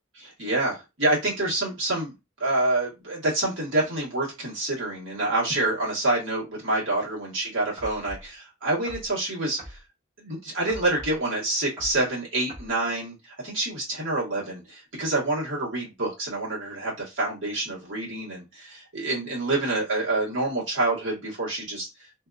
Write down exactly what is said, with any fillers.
Yeah. Yeah, I think there's some some uh that's something definitely worth considering. And I'll share on a side note with my daughter when she got a phone. I I waited till she was I didn't let her get one at six, seven, eight, nine. I think she was ten or eleven because I wanted her to read books and I wanted her to have the foundation of reading and and, and live in a, a, a normal childhood before she just